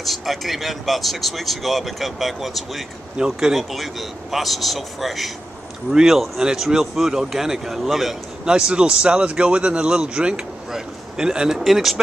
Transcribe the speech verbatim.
It's, I came in about six weeks ago. I've been coming back once a week. No kidding. I won't believe the pasta's so fresh. Real, and it's real food, organic. I love yeah. it. Nice little salad to go with it and a little drink. Right. And, and inexpensive.